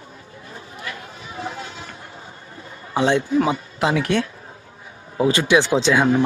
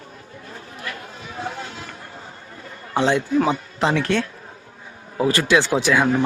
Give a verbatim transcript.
అలా అయితే మొత్తానికి ఒక చుట్టూ వేసుకొచ్చేయండి.